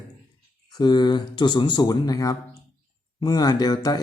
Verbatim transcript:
คือจุดศูนย์ศูนย์นะครับเมื่อเดลต้า